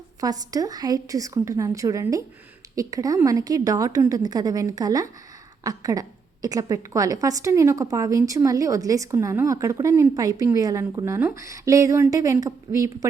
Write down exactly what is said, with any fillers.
First height చూసుకుంటున్నాను చూడండి. ఇక్కడ మనకి డాట్ ఉంటుంది కదా వెనకాల, అక్కడ ఇట్లా పెట్టుకోవాలి. ఫస్ట్ నేను ఒక పావించు మళ్ళీ వదిలేసుకున్నాను. అక్కడ కూడా నేను పైపింగ్ వేయాలనుకున్నాను. లేదు అంటే వెనక వీపు